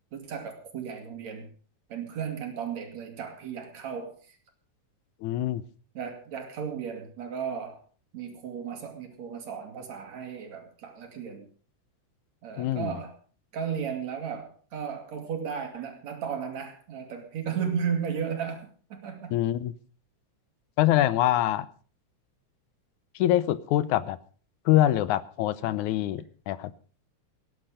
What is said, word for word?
รู้จักกับครูใหญ่โรงเรียนเป็นเพื่อนกันตอนเด็กเลยจับพี่ยัดเข้าอืมยัดยัดเข้าโรงเรียนแล้วก็มีครูมาสอนมีครูมาสอนภาษาให้แบบหลังเลิกเรียนเอออืมก็ก็เรียนแล้วแบบก็ก็พูดได้นะณตอนนั้นนะเออแต่พี่ก็ลืมๆไปเยอะแล้ว อืมก็แสดงว่าพี่ได้ฝึกพูดกับแบบเพื่อนหรือแบบโฮสต์แฟมิลี่นะครับ